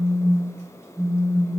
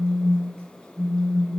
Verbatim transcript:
(no speech)